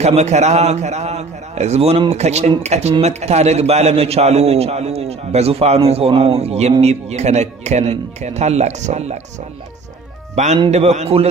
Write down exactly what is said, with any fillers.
ከመከራ ህዝቡንም ከጭንቀት መታደግ ባለመቻሉ በዙፋኑ ሆኖ የሚከነከን ታላቅ ሰው በአንድ በኩል